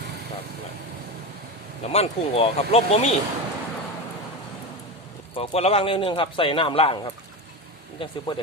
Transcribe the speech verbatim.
ครับน้ำมันพุ่งออกครับลมบ่มีขอควรระวังนิดนึงครับใส่น้ำล้างครับจังสิบ่ได้